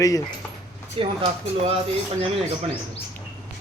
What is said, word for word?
ਇਹ ਹੁਣ ਦਸ ਕਿਲੋ ਆ ਤੇ ਪੰਜ ਮਹੀਨੇ ਕੱਪਣੇ।